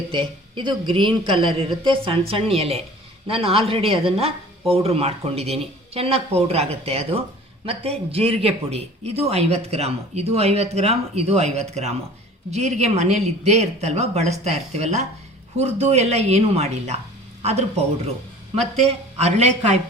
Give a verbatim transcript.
ಇದು green colour ಇರುತ್ತೆ, ಸಣ್ಣ ಸಣ್ಣ ಎಲೆ. ನಾನು ಆಲ್ರೆಡಿ ಅದನ್ನು ಪೌಡ್ರ್ ಮಾಡ್ಕೊಂಡಿದ್ದೀನಿ, ಚೆನ್ನಾಗಿ ಪೌಡ್ರ್ ಆಗುತ್ತೆ ಅದು. ಮತ್ತು ಜೀರಿಗೆ ಪುಡಿ, ಇದು ಐವತ್ತು ಗ್ರಾಮು, ಇದು ಐವತ್ತು ಗ್ರಾಮ್, ಇದು ಐವತ್ತು ಗ್ರಾಮು. ಜೀರಿಗೆ ಮನೇಲಿ ಇದ್ದೇ ಇರ್ತಲ್ವ, ಬಳಸ್ತಾ ಇರ್ತೀವಲ್ಲ, ಹುರಿದು ಎಲ್ಲ ಏನೂ ಮಾಡಿಲ್ಲ, ಅದ್ರ ಪೌಡ್ರು. ಮತ್ತು ಅರಳೆಕಾಯಿ